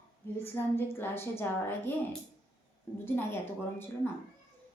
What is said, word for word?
ভেবেছিলাম যে ক্লাসে যাওয়ার আগে, দুদিন আগে এত গরম ছিল না,